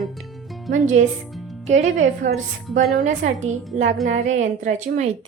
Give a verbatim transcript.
म्हणजेच केळी वेफर्स बनवण्यासाठी लागणाऱ्या यंत्राची माहिती.